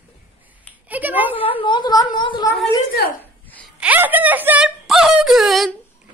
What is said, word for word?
Ege, ne oldu lan? Ne oldu lan? Ne oldu lan? Hayırdır? Arkadaşlar bugün